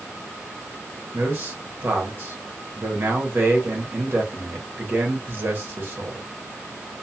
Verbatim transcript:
Those thoughts, though now vague and indefinite, again possessed his soul.